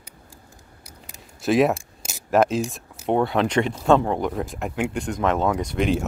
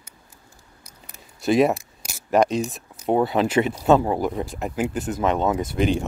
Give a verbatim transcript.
So yeah, that is four hundred thumb rollers. I think this is my longest video.